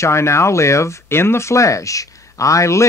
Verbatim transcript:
I now live in the flesh. I live